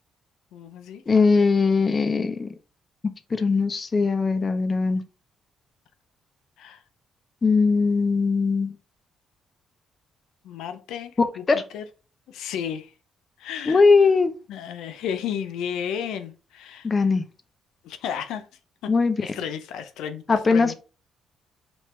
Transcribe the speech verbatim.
¿Cómo así? Eh, pero no sé, a ver, a ver, a ver. Mm, Marte, Júpiter. Júpiter. Sí. Muy, Ay, bien. gané. Muy bien. Estrellita, estrellita, Apenas estrellita.